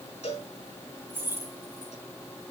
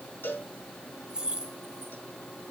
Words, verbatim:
(no speech)